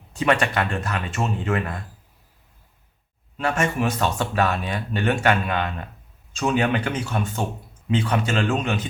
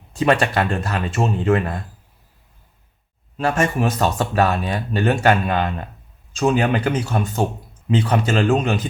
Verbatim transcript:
ที่มาจากการเดินทางในช่วงนี้ด้วยนะหน้าไพ่คุณวันเสาร์สัปดาห์นี้ในเรื่องการงานอะช่วงนี้มันก็มีความสุขมีความเจริญรุ่งเรืองที่